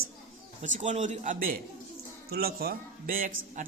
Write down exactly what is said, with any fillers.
પછી કોણ વધ્યું? આ બે. તો લખો બે એક્સ